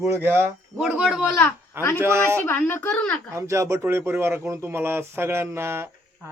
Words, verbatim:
गुळ घ्या, गोड गोड बोला आणि कोणाशी भांडण करू नका. आमच्या बटोळे परिवाराकडून तुम्हाला सगळ्यांना